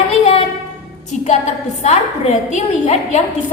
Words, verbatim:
Lihat, jika terbesar berarti lihat yang di